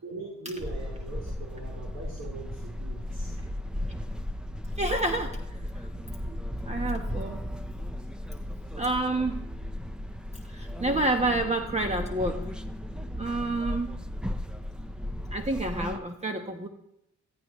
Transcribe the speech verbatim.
I have. uh, Um, never have I ever cried at work. Um, I think I have. I've cried a couple.